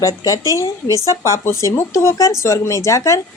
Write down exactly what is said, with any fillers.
व्रत करते हैं वे सब पापों से मुक्त होकर स्वर्ग में जाकर